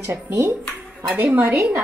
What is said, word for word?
சட்னி அதே மாதிரி